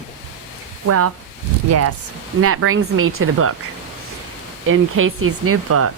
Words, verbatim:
Well, yes, and that brings me to the book. In Casey's new book,